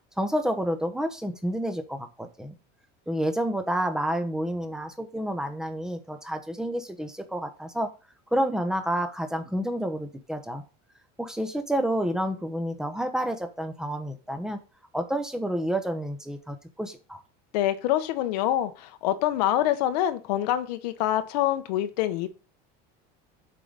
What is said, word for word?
정서적으로도 훨씬 든든해질 것 같거든. 또 예전보다 마을 모임이나 소규모 만남이 더 자주 생길 수도 있을 것 같아서 그런 변화가 가장 긍정적으로 느껴져. 혹시 실제로 이런 부분이 더 활발해졌던 경험이 있다면 어떤 식으로 이어졌는지 더 듣고 싶어. 네, 그러시군요. 어떤 마을에서는 건강기기가 처음 도입된